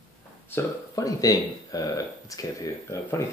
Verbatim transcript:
So, funny thing, uh, it's Kev here, uh, funny